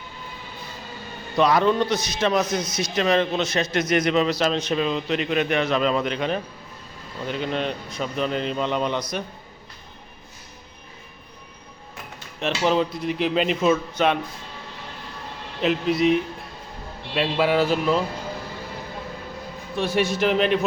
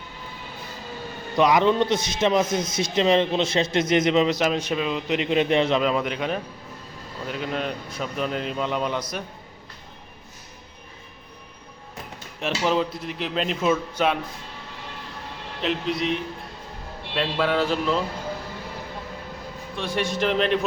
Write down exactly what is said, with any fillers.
তো আরও উন্নত সিস্টেম আছে, সিস্টেমের কোনো শেষ যে যেভাবে চাবেন সেভাবে তৈরি করে দেওয়া যাবে আমাদের এখানে। আমাদের এখানে সব ধরনের মালামাল আছে। এর পরবর্তী যদি কেউ ম্যানিফোল্ড চান এলপিজি ব্যাংক বানানোর জন্য, তো সেই সিস্টেমে ম্যানিফোল্ড